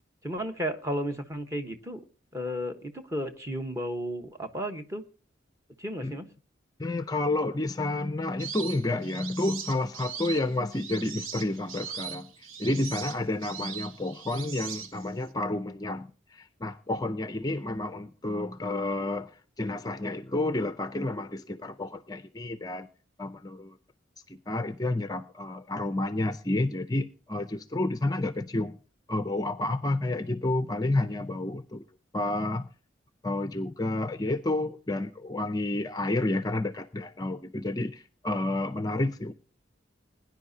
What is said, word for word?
Cuman kayak kalau misalkan kayak gitu, eh, itu kecium bau apa gitu? Cium nggak sih Mas? Hmm, kalau di sana itu enggak ya, itu salah satu yang masih jadi misteri sampai sekarang. Jadi di sana ada namanya pohon yang namanya tarumenyang. Nah, pohonnya ini memang untuk eh, jenazahnya itu diletakin memang di sekitar pohonnya ini dan eh, menurut sekitar itu yang nyerap eh, aromanya sih. Jadi eh, justru di sana nggak kecium eh, bau apa-apa kayak gitu, paling hanya bau untuk dupa atau juga yaitu dan wangi air ya karena dekat danau gitu. Jadi eh, menarik sih.